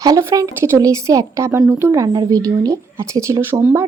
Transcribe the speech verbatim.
Hello friend, আজকে চলে এসেছি একটা আবার নতুন রান্নার ভিডিও নিয়ে। আজকে ছিল সোমবার,